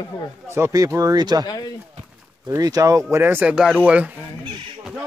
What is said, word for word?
So people will reach out. We reach out, what they say God will.